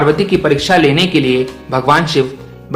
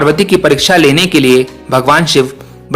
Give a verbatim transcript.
पार्वती की परीक्षा लेने के लिए भगवान शिव